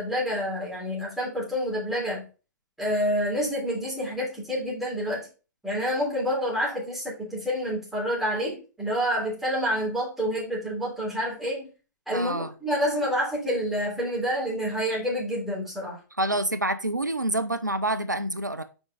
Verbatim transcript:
دبلجة يعني أفلام كرتون مدبلجة آآ نزلت من ديزني حاجات كتير جدًا دلوقتي، يعني أنا ممكن برضه أبعت لِك لسه كنت فيلم متفرّجة عليه، اللي هو بيتكلم عن البط وهجرة البط ومش عارف إيه، المهم آه. أنا لازم أبعت لِك الفيلم ده لإن هيعجبِك جدًا بصراحة. خلاص ابعتيه لي ونضبّط مع بعض بقى نزولة قريب.